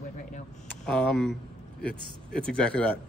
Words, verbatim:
right now? Um, it's it's exactly that.